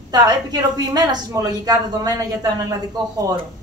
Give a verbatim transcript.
τα επικαιροποιημένα σεισμολογικά δεδομένα για τον ελλαδικό χώρο.